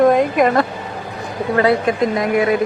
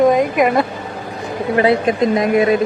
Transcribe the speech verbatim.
വായിക്കണം ഇവിടെ ഒക്കെ തിന്നാൻ കയറി